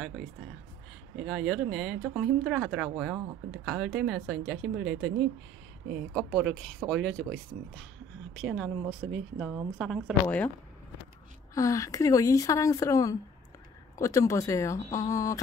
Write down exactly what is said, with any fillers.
알고 있어요. 얘가 여름에 조금 힘들어 하더라고요. 근데 가을 되면서 이제 힘을 내더니 예, 꽃볼을 계속 올려주고 있습니다. 아, 피어나는 모습이 너무 사랑스러워요. 아, 그리고 이 사랑스러운 꽃 좀 보세요. 어,